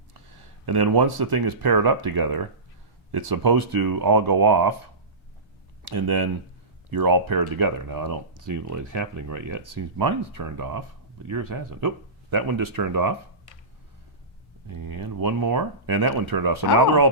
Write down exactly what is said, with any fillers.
And then once the thing is paired up together, it's supposed to all go off, and then you're all paired together. Now I don't see what's happening right yet. See, mine's turned off, but yours hasn't. Oh, that one just turned off. And one more, and that one turned off. So now oh. they're all